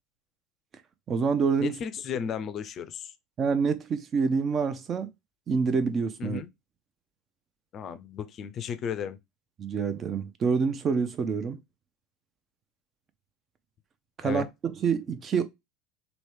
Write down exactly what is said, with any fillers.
O zaman dördüncü Netflix üzerinden mi ulaşıyoruz? Eğer Netflix üyeliğin varsa indirebiliyorsun. Hı Evet. hı. Aa, bakayım. Teşekkür ederim. Rica ederim. Dördüncü soruyu soruyorum. Call of Evet. Duty iki